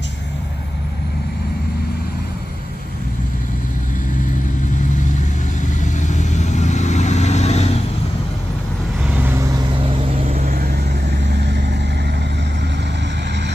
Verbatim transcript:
(no speech)